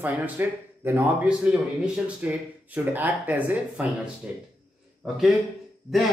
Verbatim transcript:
final state, then obviously your initial state should act as a final state. Okay, then